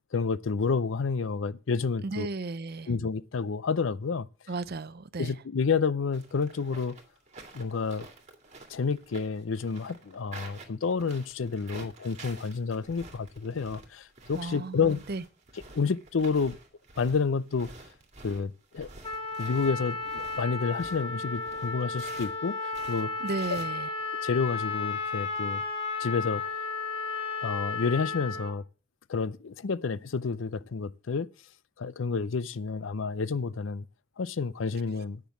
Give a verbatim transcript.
그런 것들을 물어보고 하는 경우가 요즘은 또 네. 종종 있다고 하더라고요. 맞아요. 그래서 네. 얘기하다 보면 그런 쪽으로 뭔가 재밌게 요즘 핫 어 좀 떠오르는 주제들로 공통 관심사가 생길 것 같기도 해요. 그 혹시 아 그런 네. 키 음식 쪽으로 만드는 것도 그 해 미국에서 많이들 하시는 음식이 궁금하실 수도 있고 또 어 네. 재료 가지고 이렇게 또 집에서 어 요리하시면서 그런 생겼던 에피소드들 같은 것들 가 그런 거 얘기해 주시면 아마 예전보다는 훨씬 관심 있는